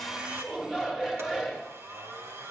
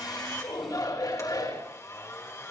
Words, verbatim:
Uno, dos, tres.